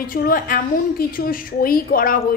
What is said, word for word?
হয়েছিল, এমন কিছু সই করা হয়েছিল